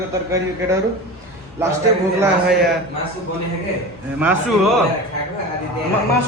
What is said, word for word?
तरकारी केटाहरु last time भोक लाग्यो यार मासु बने के मासु हो मासु